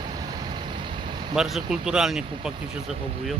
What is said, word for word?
Bardzo kulturalnie chłopaki się zachowują.